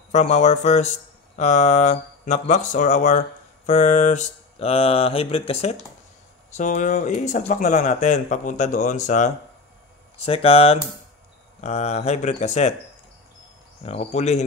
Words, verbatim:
from our first uh, knockbox or our first uh, hybrid cassette. So, isalpak na lang natin papunta doon sa second uh, hybrid cassette. Hopefully,